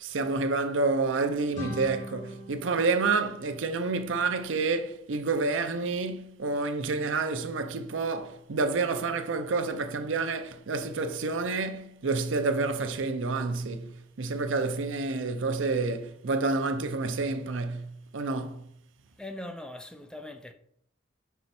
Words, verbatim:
stiamo arrivando al limite, ecco. Il problema è che non mi pare che i governi o in generale, insomma, chi può davvero fare qualcosa per cambiare la situazione lo stia davvero facendo, anzi, mi sembra che alla fine le cose vadano avanti come sempre, o no? Eh no, no, assolutamente.